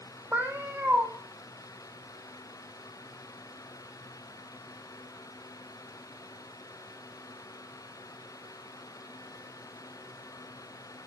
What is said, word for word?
(no speech)